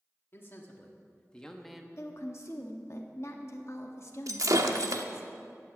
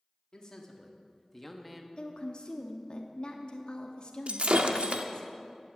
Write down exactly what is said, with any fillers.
Insensibly, the young man... They will come soon, but not until all of the stones...